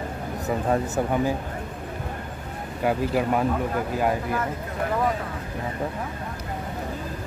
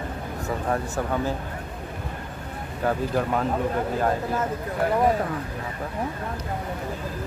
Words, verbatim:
श्रद्धालु सभा में काफ़ी गणमान्य लोग अभी आए हुए हैं यहाँ पर।